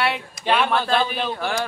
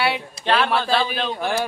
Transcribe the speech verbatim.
ચાર માં જાવ જાવ